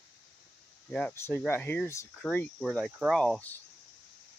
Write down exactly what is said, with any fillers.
Yep, see right here's the creek where they cross.